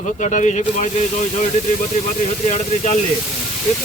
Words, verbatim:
સત્તર અઠાવીસ એકવીસ બાવીસ ચોવીસ ચોવીસ ત્રીસ બત્રીસ પાંત્રીસ છત્રીસ આડત્રીસ ચાલીસ